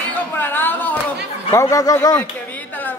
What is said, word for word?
Go, go, go, go.